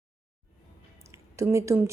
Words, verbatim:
तुम्ही तुमची